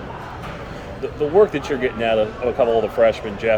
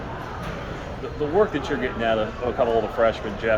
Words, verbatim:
The, the work that you're getting out of a couple of the freshmen, Jeff,